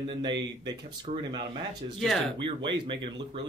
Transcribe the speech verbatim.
And then they, they kept screwing him out of matches just yeah. in weird ways, making him look really